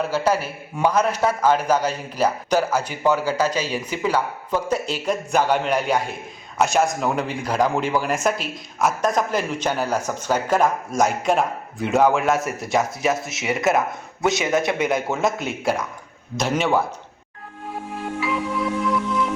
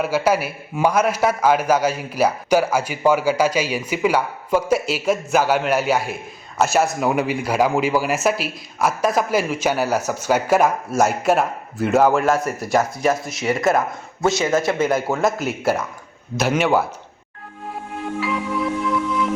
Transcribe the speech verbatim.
गटाने महाराष्ट्रात आठ जागा जिंकल्या तर अजित पवार गटाच्या एनसीपीला फक्त एकच जागा मिळाली आहे। अशाच नवनवीन घडामोडी बघण्यासाठी आत्ताच आपल्या न्यूज चॅनलला सबस्क्राईब करा, लाईक करा, व्हिडिओ आवडला असेल तर जास्तीत जास्त शेअर करा व शेजारच्या बेल आयकॉनला क्लिक करा। धन्यवाद।